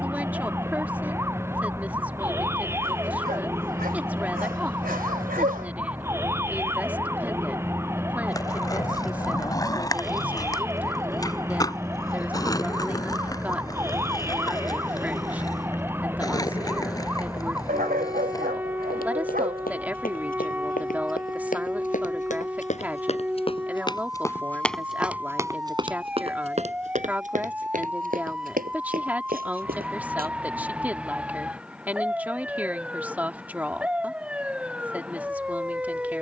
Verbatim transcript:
influential person," said Missus Wilmington with a shrug. "It's rather awkward, isn't it, Annie, being thus dependent? The plant can best be set up where there is no winter. Then there is the lovely unforgotten Nora A. French, and the austere Edward Vernon Hill. Let us hope that every region will develop the silent photographic pageant in a local form as outlined in the chapter on Progress and Endowment." But she had to own to herself that she did like her, and enjoyed hearing her soft drawl. "Said Missus Wilmington carelessly.